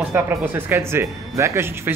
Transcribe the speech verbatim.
mostrar pra vocês, quer dizer, não é que a gente fez